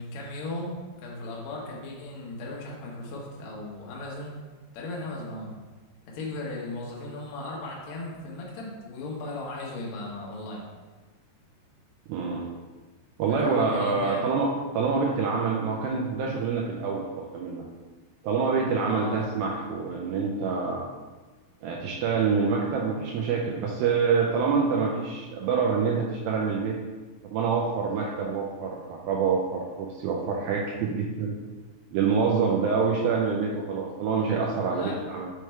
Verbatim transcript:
من كام يوم كان في الاخبار كاتبين ان تقريبا مش عارف مايكروسوفت او امازون، تقريبا امازون اه هتجبر الموظفين ان هم اربع ايام في المكتب، ويوم بقى لو عايزوا يبقى اونلاين. مم. والله هو فالحوار جاي آه، جامد. طالما طالما بيئة العمل، ما هو كان ده شغلنا في الأول هو كمان. طالما بيئة العمل تسمح إن أنت آه، تشتغل من المكتب مفيش مشاكل، بس آه، طالما أنت مفيش ضرر إن أنت تشتغل من البيت، طب ما أنا أوفر مكتب وأوفر كهرباء وأوفر كرسي وأوفر حاجات كتير جدا للموظف ده، أو يشتغل من البيت وخلاص طالما مش هيأثر على بيئة لا العمل.